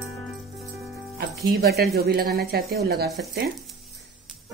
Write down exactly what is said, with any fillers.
आप घी बटर जो भी लगाना चाहते हैं वो लगा सकते हैं।